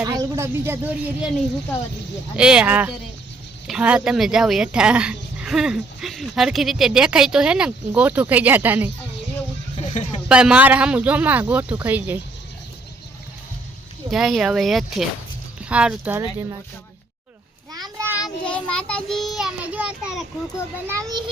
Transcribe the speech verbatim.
આલગુડા બીજા દોરીએ રે નહીં હુકાવા દીજે એ હા હા તમે જાઓ યથા હરખી રીતે દેખાય તો હે ને ગોઠું ખાઈ જતા નહીં પણ મારા સામું જોમાં ગોઠું ખાઈ જાય જાય હવે યથે સારું તારે જય માતાજી રામ રામ જય માતાજી અમે જો અત્યારે ખોખો બનાવી